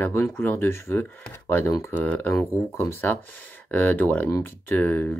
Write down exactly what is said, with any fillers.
la bonne couleur de cheveux. Voilà, donc euh, un roux comme ça. Euh, donc voilà, une petite, euh,